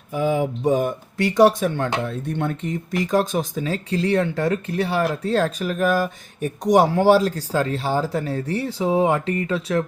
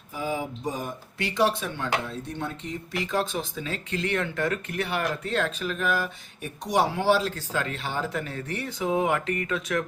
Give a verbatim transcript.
Peacocks అనమాట. ఇది మనకి పీకాక్స్ వస్తున్నాయి, కిలి అంటారు. కిలి హారతి యాక్చువల్గా ఎక్కువ అమ్మవార్లకి ఇస్తారు ఈ హారతి అనేది. సో అటు ఇటు వచ్చే